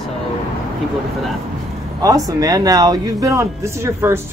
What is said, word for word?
So keep looking for that. Awesome, man. Now you've been on, this is your first